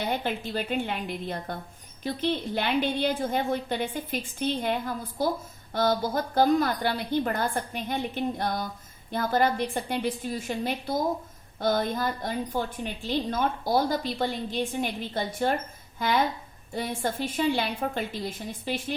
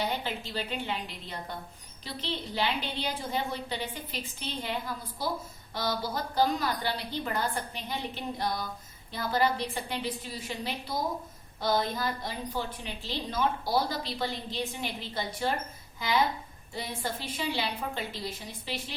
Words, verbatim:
है cultivated land area का, क्योंकि लैंड एरिया जो है वो एक तरह से फिक्स्ड ही है, हम उसको बहुत कम मात्रा में ही बढ़ा सकते हैं। लेकिन यहाँ पर आप देख सकते हैं डिस्ट्रीब्यूशन में, तो यहाँ unfortunately not all the people engaged in agriculture have sufficient land for cultivation, specially